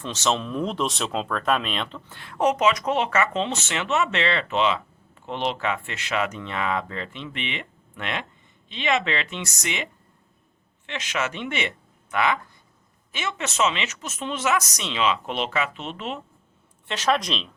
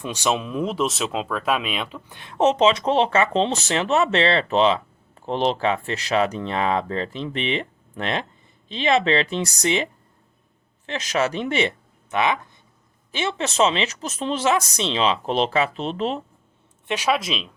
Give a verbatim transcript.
função muda o seu comportamento, ou pode colocar como sendo aberto, ó, colocar fechado em A, aberto em B, né? E aberto em C, fechado em D, tá? Eu, pessoalmente, costumo usar assim, ó, colocar tudo fechadinho,